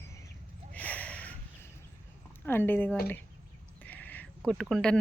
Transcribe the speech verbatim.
అండి ఇదిగోండి కుట్టుకుంటాను